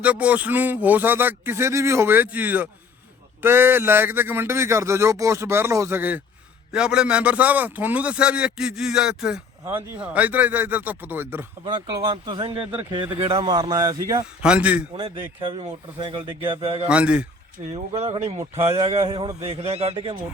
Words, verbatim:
ਤੇ ਪੋਸਟ ਨੂੰ ਹੋ ਸਕਦਾ ਕਿਸੇ ਦੀ ਵੀ ਹੋਵੇ ਚੀਜ਼ ਤੇ ਲਾਈਕ ਤੇ ਕਮੈਂਟ ਵੀ ਕਰ ਦਿਓ ਜੋ ਪੋਸਟ ਵਾਇਰਲ ਹੋ ਸਕੇ। ਤੇ ਆਪਣੇ ਮੈਂਬਰ ਸਾਹਿਬ ਤੁਹਾਨੂੰ ਦੱਸਿਆ ਵੀ ਇਹ ਕੀ ਚੀਜ਼ ਆ ਇੱਥੇ? ਹਾਂਜੀ ਹਾਂ, ਇੱਧਰ ਇੱਧਰ ਇੱਧਰ ਧੁੱਪ ਤੋਂ ਇੱਧਰ ਆਪਣਾ ਕੁਲਵੰਤ ਸਿੰਘ ਇੱਧਰ ਖੇਤ ਗੇੜਾ ਮਾਰਨ ਆਇਆ ਸੀਗਾ। ਹਾਂਜੀ, ਉਹਨੇ ਦੇਖਿਆ ਵੀ ਮੋਟਰਸਾਈਕਲ ਡਿੱਗਿਆ ਪਿਆ ਹੈਗਾ। ਹਾਂਜੀ, ਤੇ ਉਹ ਕਹਿੰਦਾ ਖਣੀ ਮੁੱਠਾ ਜਾਗਾ ਇਹ, ਹੁਣ ਦੇਖਦੇ ਆ ਕੱਢ ਕੇ